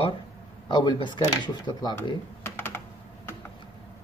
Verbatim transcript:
او بالباسكال نشوف تطلع بايه.